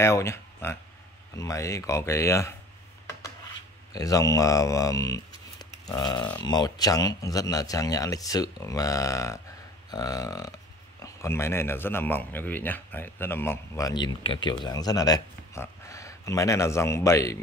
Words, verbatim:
eo nhé. Đấy. Máy có cái cái dòng uh, uh, màu trắng rất là trang nhã lịch sự, và uh, con máy này là rất là mỏng nha quý vị nhé. Đấy, rất là mỏng và nhìn kiểu dáng rất là đẹp. Đó. Con máy này là dòng bảy